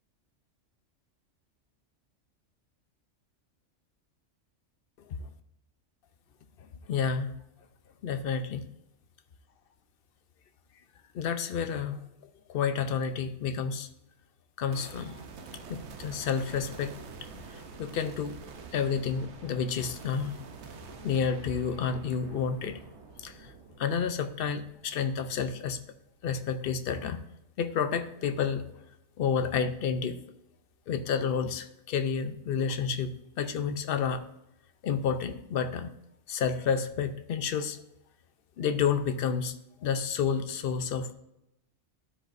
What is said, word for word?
Yeah, definitely. That's where a quiet authority becomes comes from. With self-respect, you can do everything the which is uh, near to you or you wanted. Another subtle strength of self-respect is that uh, it protects people over identity with the roles, career, relationship, achievements are uh, important, but uh, self-respect ensures they don't become the sole source of